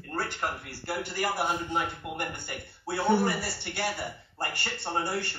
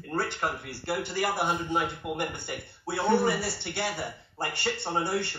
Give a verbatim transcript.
in rich countries, go to the other one hundred ninety-four member states. We are all in this together, like ships on an ocean.